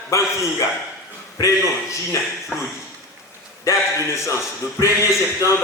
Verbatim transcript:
Banfinga, prénom Gina Floyd, date de naissance le premier septembre